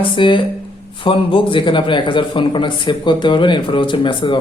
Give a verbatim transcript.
আছে ফোন বুক, যেখানে আপনি এক হাজার ফোন কন্টাক্ট সেভ করতে পারবেন। এরপরে হচ্ছে মেসেজ